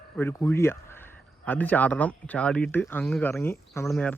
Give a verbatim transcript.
ഒരു കുഴിയാണ്. അത് ചാടണം. ചാടിയിട്ട് അങ്ങ് കറങ്ങി നമ്മൾ നേരത്തെ